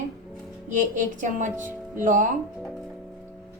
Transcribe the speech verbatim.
ये एक चम्मच लौंग,